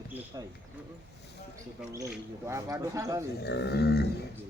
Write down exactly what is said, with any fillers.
Selesai. Kita tahu lagi. Apa doang?